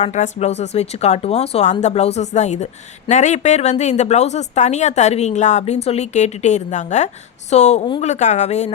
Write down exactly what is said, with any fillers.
Contrast blouses வச்சு காட்டுவோம். So அந்த ப்ளவுசஸ் தான் இது. நிறைய பேர் வந்து இந்த ப்ளவுசஸ் தனியாக தருவீங்களா அப்படின்னு சொல்லி கேட்டுகிட்டே இருந்தாங்க. ஸோ உங்களுக்காகவே